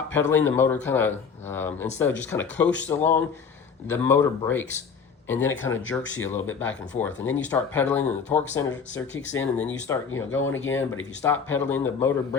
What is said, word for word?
pedaling, the motor kind of, um, instead of just kind of coast along, the motor brakes, and then it kind of jerks you a little bit back and forth. And then you start pedaling and the torque sensor kicks in, and then you start, you know, going again. But if you stop pedaling, the motor brakes.